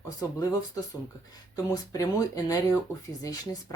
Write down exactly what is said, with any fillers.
особливо в стосунках. Тому спрямуй енергію у фізичний справ.